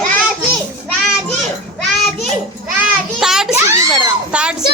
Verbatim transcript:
third city పెడదాం third